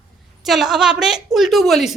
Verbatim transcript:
ચલો હવે આપણે ઉલટું બોલીશું.